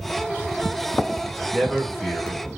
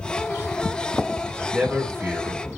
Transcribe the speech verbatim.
Never fear.